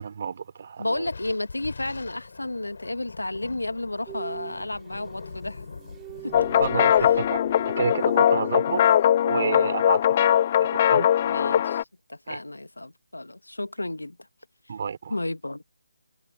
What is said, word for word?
الموضوع ده بقول لك ايه، ما تيجي فعلا احسن نتقابل تعلمني قبل ما اروح العب معاهم ماتش ده. اتفضل، كده كده ممكن اظبط وابعتلك. اتفقنا يا صاحبي، خلاص شكرا جدا. باي باي. باي باي.